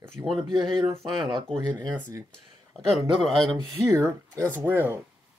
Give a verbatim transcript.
If you want to be a hater, fine, I'll go ahead and answer you. I got another item here as well.